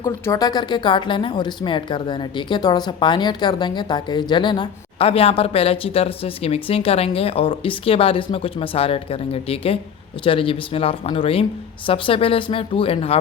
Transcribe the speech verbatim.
बिल्कुल छोटा करके काट लेना है और इसमें ऐड कर देना है। ठीक है, थोड़ा सा पानी ऐड कर देंगे ताकि ये जले ना। अब यहाँ पर पहले अच्छी तरह से इसकी मिक्सिंग करेंगे और इसके बाद इसमें कुछ मसाले ऐड करेंगे। ठीक है, तो चलिए जी बिस्मिल्लाहिर्रहमानिर्रहीम। सबसे पहले इसमें टू एंड हाफ